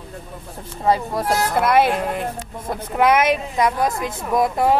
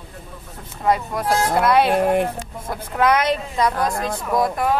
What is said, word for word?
Subscribe po, subscribe. Subscribe, tapos switch button.